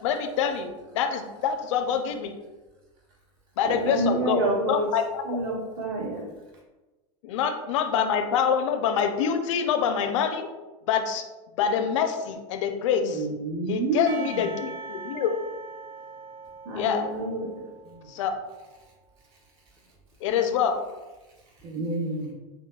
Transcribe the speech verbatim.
Let me tell you, that is that is what God gave me. By the grace of God. Not by, not, not by my power, not by my beauty, not by my money, but by the mercy and the grace. He gave me the gift to heal. Yeah. So it is well.